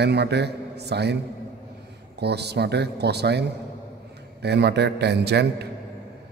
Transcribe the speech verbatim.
sign માટે sign, cos માટે cosine, ten માટે ટેન્જેન્ટ,